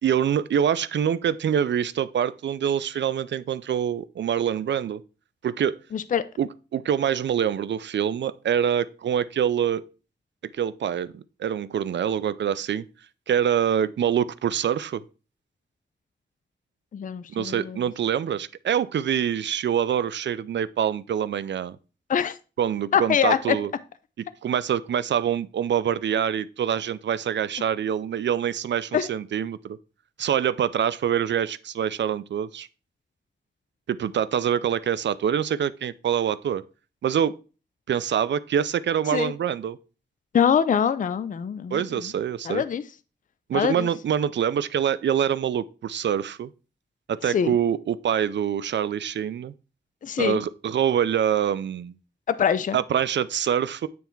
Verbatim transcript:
E eu, nu- eu acho que nunca tinha visto a parte onde eles finalmente encontram o Marlon Brando. Porque Mas espera, o, o que eu mais me lembro do filme era com aquele, aquele pá, era um coronel ou qualquer coisa assim, que era maluco por surf. já não Não estou a sei, ver. não te lembras? É o que diz eu adoro o cheiro de napalm pela manhã, quando Ah, quando está yeah. tudo e começa, começa a bom- a bombardear e toda a gente vai se agachar e ele, e ele nem se mexe um centímetro, só olha para trás para ver os gajos que se baixaram todos. Tipo, tá- estás a ver qual é que é esse ator? Eu não sei qual, quem, qual é o ator, mas eu pensava que esse é que era o Marlon Sim. Brando. Não, não, não, não, não, Pois, eu não. sei, eu Nada sei. disso. Mas, Nada mas, não, disso. mas não te lembras que ele, é- ele era maluco por surf, até que Sim, o, o pai do Charlie Sheen uh, sim. rouba-lhe a, A a prancha. prancha de surf